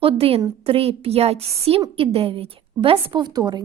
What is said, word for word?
один, три, п'ять, сім і дев'ять. Без повторень.